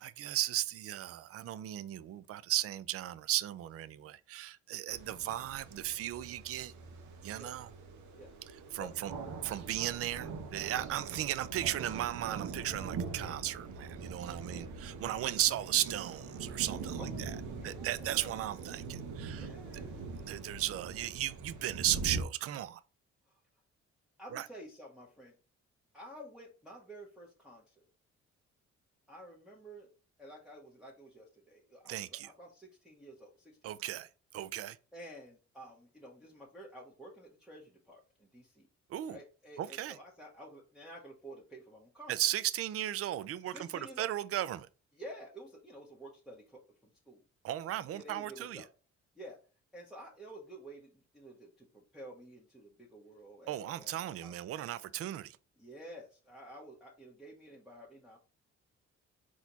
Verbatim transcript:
I guess it's the uh, I know me and you, we're about the same genre, similar anyway. Uh, uh, the vibe, the feel you get, you know, Yeah. from from from being there. Yeah, I, I'm thinking, I'm picturing in my mind, I'm picturing like a concert, man. You know what I mean? When I went and saw the Stones or something like that. That, that that's what I'm thinking. Th- there- There's uh, you you you've been to some shows. Come on, I'm gonna right? tell you something, my friend. I went my very first concert. I remember, and like I was like it was yesterday. I was Thank you. about sixteen years old, sixteen, Okay, okay. and um, you know, this is my very. I was working at the Treasury Department in D C. Ooh, Right, and, and so okay. I said I was now I could afford to pay for my own At concert. sixteen years old, you're working for sixteen the years old. federal government. Yeah, it was a, you know it was a work study cl- from school. All right, more Yeah, they didn't power give to us you. nothing. Yeah, and so I, it was a good way to you know to, to propel me into the bigger world, and Oh, I'm and telling you, I, man, what an opportunity. yes, I, I was I, it gave me an environment. You know,